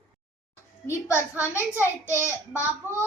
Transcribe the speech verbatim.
నీ పర్ఫార్మెన్స్ అయితే బాబు